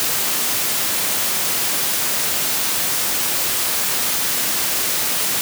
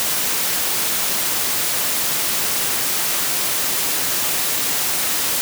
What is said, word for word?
(no speech)